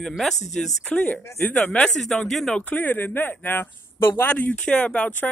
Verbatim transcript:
The message is clear. The message don't get no clearer than that now. But why do you care about trash?